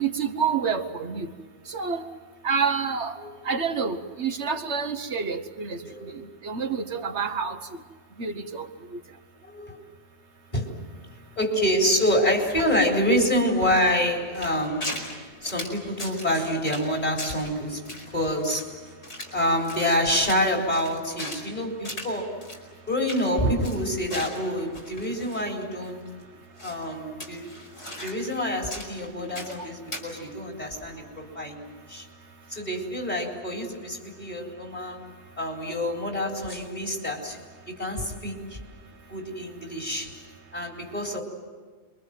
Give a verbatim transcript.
it will go well for you. So uh, I don't know. You should also share your experience with me. Then maybe we talk about how to build it up later. Okay, so I feel like the reason why um, some people don't value their mother tongue is because um, they are shy about it. You know, before growing up, people will say that, oh, the reason why you don't, um, the, the reason why you're speaking your mother tongue is because you don't understand the proper English. So they feel like for you to be speaking your normal, um, your mother tongue, it means that you can't speak good English, and because of